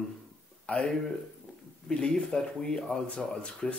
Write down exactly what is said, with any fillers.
I believe that we also as Christians